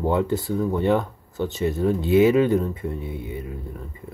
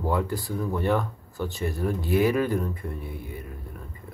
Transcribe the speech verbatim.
뭐 할 때 쓰는 거냐? such as는 예를 드는 표현이에요. 예를 드는 표현.